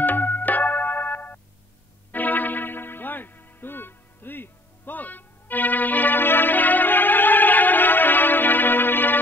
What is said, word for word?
One, two, three, four.